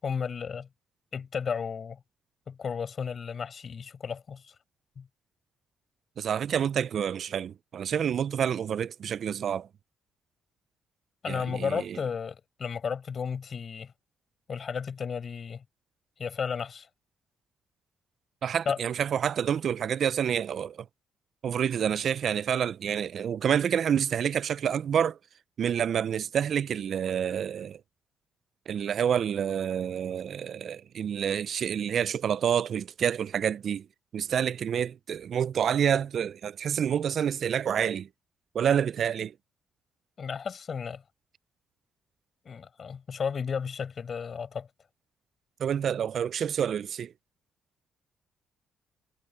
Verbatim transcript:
هم اللي ابتدعوا الكرواسون اللي محشي شوكولا في مصر. بس على فكره منتج مش حلو، انا شايف ان المولتو فعلا اوفر ريتد بشكل صعب انا لما جربت يعني. لما جربت دومتي والحاجات التانية دي، هي فعلا احسن. حتى لا. يعني مش عارف، هو حتى دومتي والحاجات دي اصلا هي اوفر ريتد انا شايف يعني فعلا يعني. وكمان الفكره ان احنا بنستهلكها بشكل اكبر من لما بنستهلك ال اللي هو ال ال- الش- اللي هي الشوكولاتات والكيكات والحاجات دي. بنستهلك كميه مولتو عاليه، ت- يعني تحس ان المولتو اصلا استهلاكه عالي، ولا انا بيتهيألي؟ لا، حاسس ان مش هو بيبيع بالشكل ده اعتقد. طب انت لو خيروك شيبسي ولا بيبسي؟